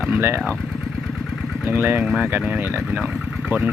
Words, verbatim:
ทำแล้วแรงๆมากกันแน่นี่แหละพี่น้องผล